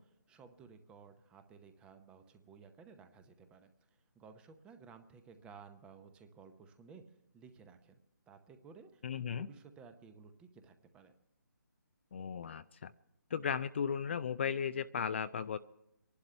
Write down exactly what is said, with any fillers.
শব্দ রেকর্ড, হাতে লেখা বা হচ্ছে বই আকারে রাখা যেতে পারে। গবেষকরা গ্রাম থেকে গান বা হচ্ছে গল্প শুনে লিখে রাখেন। তাতে করে হুম, হুম। ভবিষ্যতে আর কি এগুলো টিকে থাকতে পারে। ও আচ্ছা। তো গ্রামে তরুণরা মোবাইলে এই যে পালা বা গল্প